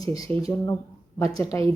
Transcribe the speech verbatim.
সেই জন্য বাচ্চাটা এই